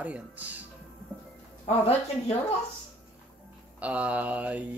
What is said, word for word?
audience. Oh, they can hear us? Uh,